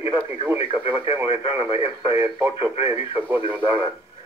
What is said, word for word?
I ratnih rudnika prema Termoelektranama E P S A je počeo pre više od godinu dana.